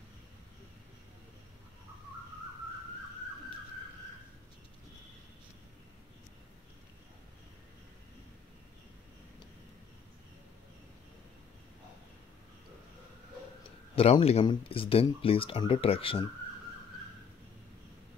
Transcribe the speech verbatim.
The round ligament is then placed under traction.